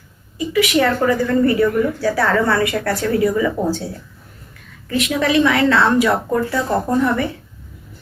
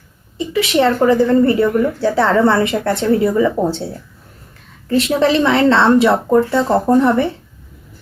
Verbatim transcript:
একটু শেয়ার করে দেবেন ভিডিওগুলো, যাতে আরও মানুষের কাছে ভিডিওগুলো পৌঁছে যায়। কৃষ্ণকালী মায়ের নাম জপ করতে কখন হবে?